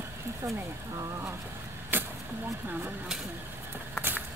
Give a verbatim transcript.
ตัวไหนอ๋อมองหามันเอา